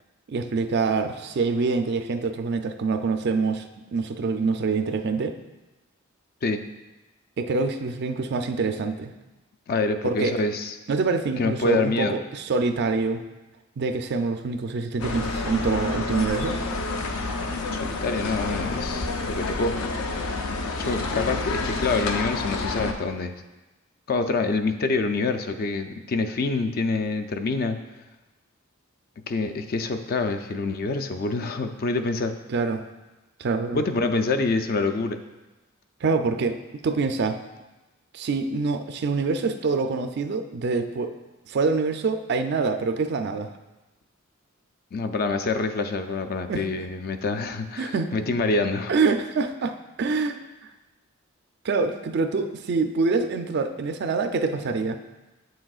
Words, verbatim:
y explicar si hay vida inteligente en otros planetas como la conocemos nosotros, nuestra vida inteligente, Sí. eh, creo que sería incluso más interesante. A ver, es porque eso Porque, ¿no te es parece que nos puede incluso dar un miedo. poco solitario de que seamos los únicos existentes en todo en tu universo? Solitario, no, es porque te puedo. Yo, aparte, es que claro, el universo no se sabe hasta dónde es. Cada otra, el misterio del universo, que tiene fin, tiene, termina. Que, es que eso, claro, es que el universo, boludo. Ponete a pensar. Claro, Vos te claro. pones a pensar y es una locura. Claro, porque tú piensas, si, no, si el universo es todo lo conocido, después, fuera del universo hay nada, pero ¿qué es la nada? No, para, me hace re flashear, para, para, estoy, me está, me estoy mareando. Claro, pero tú, si pudieras entrar en esa nada, ¿qué te pasaría?